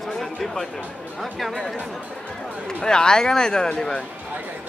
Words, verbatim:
संदीप पाटिल। हाँ कैमरा अरे आएगा ना इधर अली भाई।